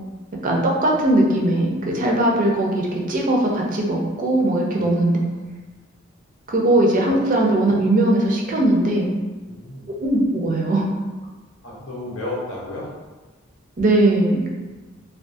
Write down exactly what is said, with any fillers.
약간 떡 같은 느낌의 그 찰밥을 거기 이렇게 찍어서 같이 먹고 뭐 이렇게 먹는데 그거 이제 한국 사람들 워낙 유명해서 시켰는데 너무 못 먹어요. 아 너무 매웠다고요? 네.